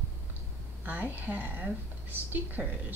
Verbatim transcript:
I have stickers.